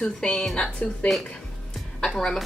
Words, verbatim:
too thin, not too thick. I can run my